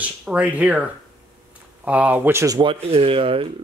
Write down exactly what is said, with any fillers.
right here, uh, which is what uh,